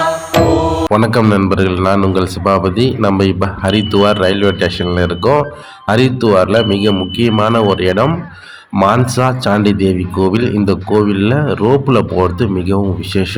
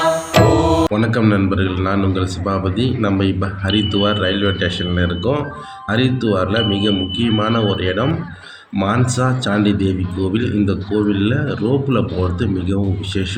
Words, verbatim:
வணக்கம் நண்பர்கள், நான் உங்கள் சபாபதி. நம்ம இப்போ ஹரித்துவார் ரயில்வே ஸ்டேஷனில் இருக்கோம். ஹரித்துவாரில் மிக முக்கியமான ஒரு இடம் மான்சா சாண்டி தேவி கோவில். இந்த கோவிலில் ரோப்பில் போகிறது மிகவும் விசேஷம்.